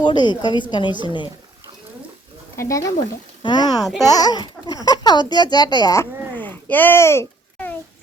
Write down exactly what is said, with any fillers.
போடு கவிஸ் கணேஷ்னு கட்டாதான் போடு ஆ தா அவத்தியா சேட்டையா ஏய்